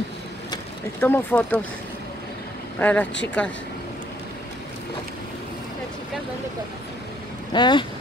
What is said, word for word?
Les tomo fotos para las chicas. ¿Las chicas dónde conocen? ¿Eh?